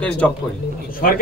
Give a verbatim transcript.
Job করি।